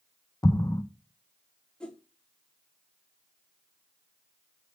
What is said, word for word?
(no speech)